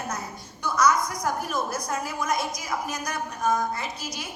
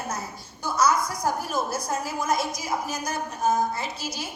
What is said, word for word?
करना है। तो आज से सभी लोग, सर ने बोला एक चीज अपने अंदर ऐड कीजिए